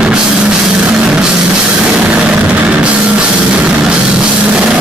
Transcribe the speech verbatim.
(no speech)